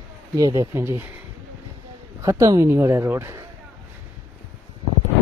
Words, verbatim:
ये देखें जी, ख़त्म ही नहीं हो रहा रोड।